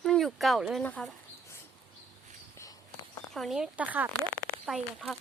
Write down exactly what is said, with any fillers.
มันอยู่เก่าเลยนะครับแถวนี้ตะขาบเยอะไปกันครับ